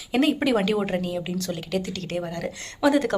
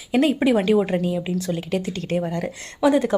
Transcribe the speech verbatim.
என்ன இப்படி வண்டி ஓட்டுற நீ அப்படின்னு சொல்லிக்கிட்டே திட்டிக்கிட்டே வராரு. வந்ததுக்கு